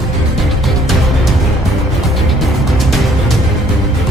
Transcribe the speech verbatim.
(no speech)